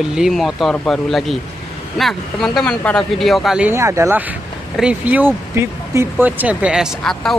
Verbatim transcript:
beli motor baru lagi. Nah teman-teman, pada video kali ini adalah review Beat tipe C B S atau